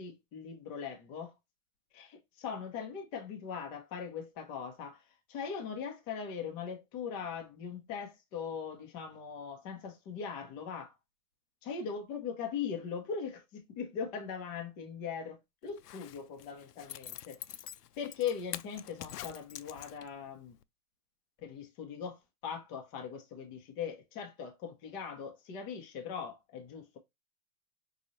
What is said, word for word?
qualsiasi libro leggo, sono talmente abituata a fare questa cosa, cioè io non riesco ad avere una lettura di un testo, diciamo, senza studiarlo, va. Cioè io devo proprio capirlo, pure le cose io devo andà avanti e indietro. Lo studio fondamentalmente, perché evidentemente sono stata abituata, mhmm, per gli studi che ho fatto a fare questo che dici te. Certo è complicato, si capisce, però è giusto.